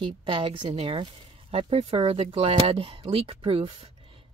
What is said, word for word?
keep bags in there. I prefer the Glad leak-proof